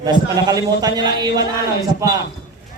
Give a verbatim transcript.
Tapos pa nakalimutan nyo lang iwan ano, isa pa.